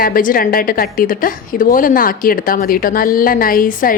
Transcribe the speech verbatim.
Cabbage രണ്ടായിട്ട് cut ചെയ്തിട്ട് ഇതുപോലെ ഒന്ന് ആക്കിയെടുത്താൽ മതി കേട്ടോ. നല്ല നൈസായിട്ട്